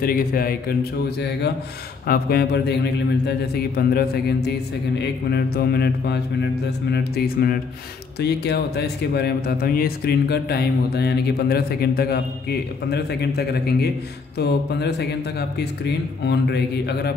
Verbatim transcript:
तरीके से icon show हो जाएगा। आपको यहाँ पर देखने के लिए मिलता है जैसे कि पंद्रह सेकंड, तीस सेकंड, एक मिनट, दो मिनट, पाँच मिनट, दस मिनट, तीस मिनट। तो ये क्या होता है इसके बारे में बताता हूँ। ये स्क्रीन का टाइम होता है, यानी कि पंद्रह सेकंड तक आपकी पंद्रह सेकंड तक रखेंगे तो पंद्रह सेकंड तक आपकी स्क्रीन ऑन रहेगी। अगर आप